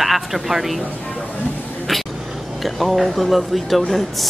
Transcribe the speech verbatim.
The after party. Get all the lovely donuts.